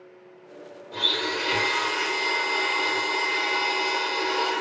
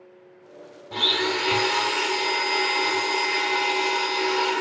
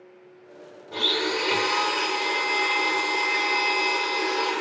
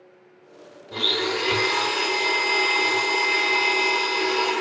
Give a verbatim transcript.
(no speech)